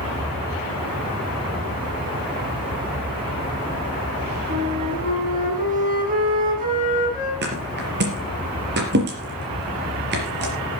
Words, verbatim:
(no speech)